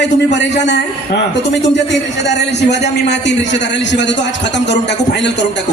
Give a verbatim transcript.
तुम्ही परेशान आहे तर तुम्ही तुमच्या तीन रिश्तेदाराला शिवा द्या, मी माझ्या तीन रिश्तेदाराला शिवा देतो. आज खतम करून टाकू, फायनल करून टाकू.